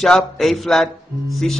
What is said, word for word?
sharp, A flat, C sharp.